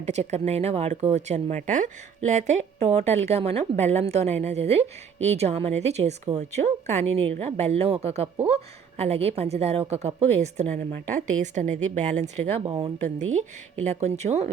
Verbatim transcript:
గడ్డ చక్కెరనైనా వాడుకోవచ్చు అనమాట. లేకపోతే టోటల్గా మనం బెల్లంతోనైనా చదివి ఈ జామ్ అనేది చేసుకోవచ్చు. కానీ నేను బెల్లం ఒక కప్పు అలాగే పంచదార ఒక కప్పు వేస్తున్నాను అనమాట. టేస్ట్ అనేది బ్యాలెన్స్డ్గా బాగుంటుంది. ఇలా కొంచెం